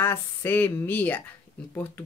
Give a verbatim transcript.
Leucemia, em português.